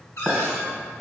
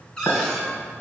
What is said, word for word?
(no speech)